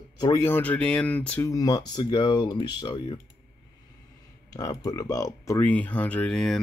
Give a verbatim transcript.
three hundred in two months ago. Let me show you. I put about three hundred in.